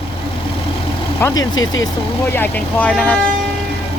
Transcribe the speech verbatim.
ท้องถิ่นสี่สี่ศูนย์บัวใหญ่แก่งคอยนะครับ